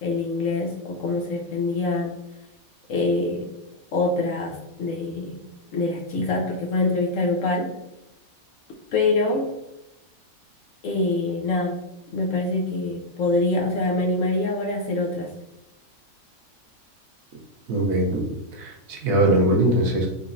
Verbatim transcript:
el inglés o cómo se defendían eh, otras de, de las chicas, porque fue una entrevista grupal, pero eh, nada, me parece que podría, o sea, me animaría ahora a hacer otras. Ok. Sí, a ver, lo importante es eso.